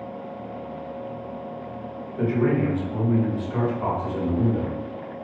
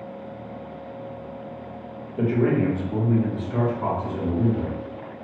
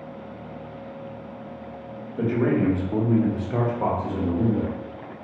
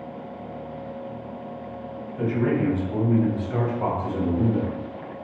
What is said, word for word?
The geraniums blooming in the starch boxes in the window